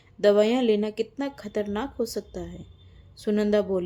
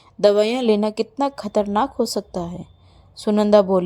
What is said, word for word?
दवाइयाँ लेना कितना खतरनाक हो सकता है। सुनंदा बोली,